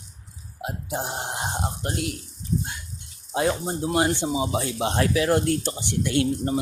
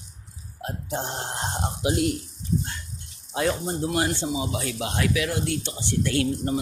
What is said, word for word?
At uh, actually, ayaw ko man dumaan sa mga bahay-bahay, pero dito kasi tahimik naman